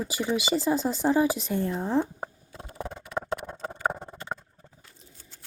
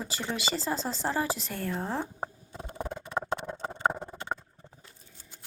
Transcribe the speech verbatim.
고추를 씻어서 썰어주세요.